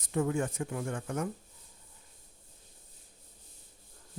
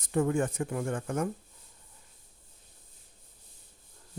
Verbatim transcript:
Strawberry আজকে তোমাদের আঁকালাম।